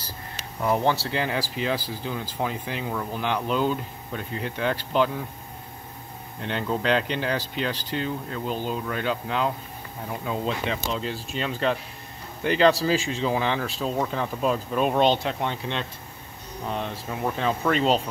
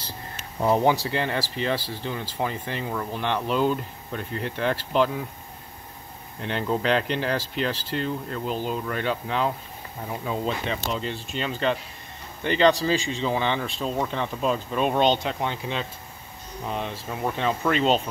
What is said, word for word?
Uh, once again, S P S is doing its funny thing where it will not load, but if you hit the X button and then go back into S P S two, it will load right up now. I don't know what that bug is. G M's got, they got some issues going on. They're still working out the bugs, but overall, Techline Connect uh, has been working out pretty well for me.